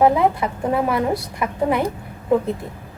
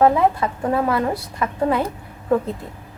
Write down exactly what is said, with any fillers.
পালায় থাকতো না মানুষ, থাকতো নাই প্রকৃতি।